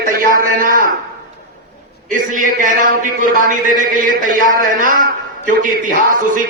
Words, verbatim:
तैयार रहना। इसलिए कह रहा हूं कि कुर्बानी देने के लिए तैयार रहना, क्योंकि इतिहास उसी